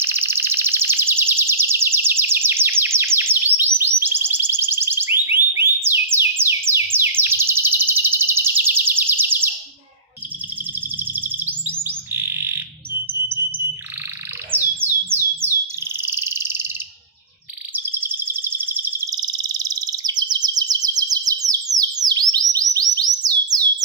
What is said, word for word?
(no speech)